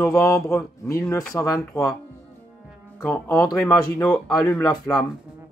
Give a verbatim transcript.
novembre mille neuf cent vingt-trois, quand André Maginot allume la flamme.